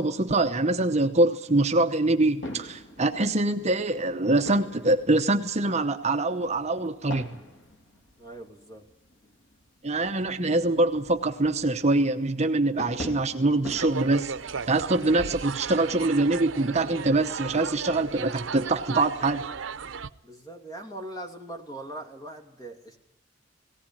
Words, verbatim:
بسيطه، يعني مثلا زي كورس مشروع جانبي، هتحس ان انت ايه رسمت رسمت سلم على على اول على اول الطريق. ايوه بالظبط. يعني احنا لازم برضو نفكر في نفسنا شويه، مش دايما نبقى عايشين عشان نرضي الشغل بس. انت عايز ترضي نفسك وتشتغل شغل جانبي يكون بتاعك انت بس، مش عايز تشتغل تبقى تحت تحت طاعة حد. بالظبط يا عم، والله لازم برضو، والله الواحد